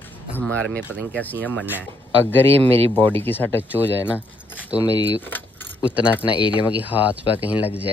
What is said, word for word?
हमारे में पता नहीं क्या सीन बनना है। अगर ये मेरी बॉडी के साथ टच हो जाए ना तो मेरी उतना इतना एरिया में कि हाथ पे कहीं लग जाए।